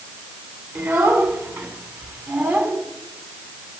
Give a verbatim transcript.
Hello? Hello?